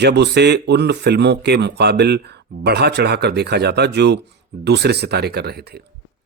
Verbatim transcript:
जब उसे उन फिल्मों के मुकाबिल बढ़ा चढ़ा कर देखा जाता जो दूसरे सितारे कर रहे थे।